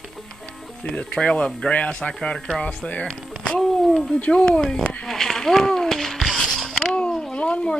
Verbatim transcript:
See the trail of grass I cut across there? Oh, the joy! Oh, oh, a lawnmower.